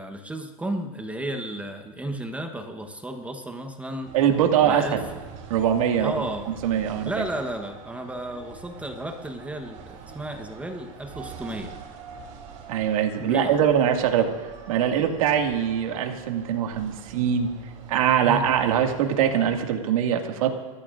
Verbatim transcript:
التشيز كوم اللي هي الانجن ده بوصل بوصل مثلا البطء اه اسهل أربعمية اه خمسمية اه لا لا لا لا انا وصلت غلبت اللي هي اسمها ايزابيل ألف وستمية. ايوه ايزابيل، لا ايزابيل ما عرفتش اغلبها، ما انا الايلو بتاعي ألف ومئتين وخمسين، اعلى الهاي سكور بتاعي كان ألف وتلتمية في فتره